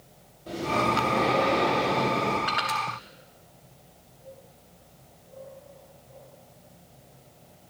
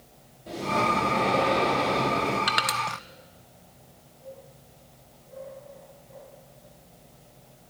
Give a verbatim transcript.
(no speech)